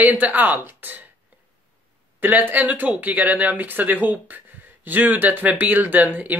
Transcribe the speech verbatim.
Det är inte allt. Det lät ännu tokigare när jag mixade ihop ljudet med bilden i